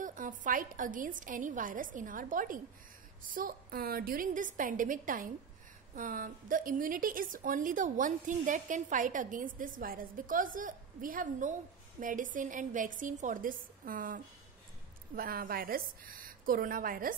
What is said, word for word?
uh, fight against any virus in our body. So uh, during this pandemic time, uh, the immunity is only the one thing that can fight against this virus, because uh, we have no medicine and vaccine for this uh, virus, coronavirus.